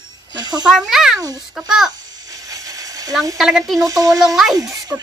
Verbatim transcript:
Nagpa-farm lang. Diyos ko po. Walang talaga tinutulong ay. Diyos ko